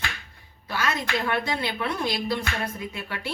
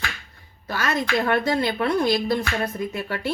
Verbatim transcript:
તો આ રીતે હળદરને પણ હું એકદમ સરસ રીતે કટિંગ